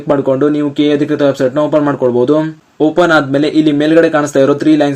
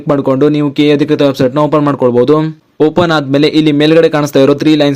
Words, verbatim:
ಮಾಡ್ಕೊಂಡು ನೀವು ಕೀ ಅಧಿಕೃತ ವೆಬ್ಸೈಟ್ ನ ಓಪನ್ ಮಾಡ್ಕೊಳ್ಬಹುದು. ಓಪನ್ ಆದ್ಮೇಲೆ ಇಲ್ಲಿ ಮೇಲ್ಗಡೆ ಕಾಣಿಸ್ತಾ ಇರೋ ತ್ರೀ ಲೈನ್ಸ್